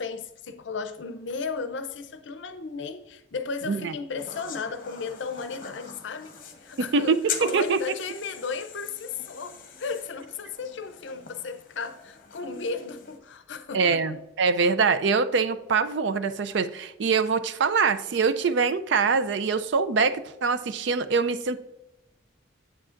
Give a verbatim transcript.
suspense psicológico. Meu, eu não assisto aquilo, mas nem... Depois eu fico impressionada com o medo da humanidade, sabe? A humanidade é medonha por si só. Você não precisa assistir um filme pra você ficar com medo. É, é verdade. Eu tenho pavor dessas coisas. E eu vou te falar, se eu estiver em casa e eu souber que estão assistindo, eu me sinto